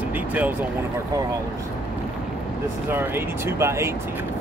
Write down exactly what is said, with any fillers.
Some details on one of our car haulers. This is our eighty-two by eighteen